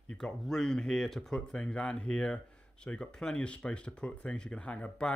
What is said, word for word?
You've got room here to put things and here. So you've got plenty of space to put things. You can hang a bag